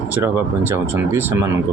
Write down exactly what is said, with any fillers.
ଚିର ହେବା ପାଇଁ ଚାହୁଁଛନ୍ତି ସେମାନଙ୍କୁ